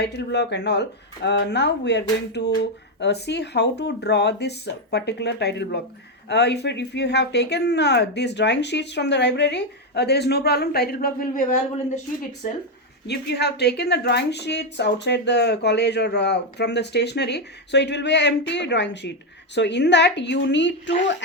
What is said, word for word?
title block and all. Uh, now we are going to uh, see how to draw this particular title block. Uh, if, it, if you have taken uh, these drawing sheets from the library, uh, there is no problem. Title block will be available in the sheet itself. If you have taken the drawing sheets outside the college or uh, from the stationery, so it will be an empty drawing sheet. So in that you need to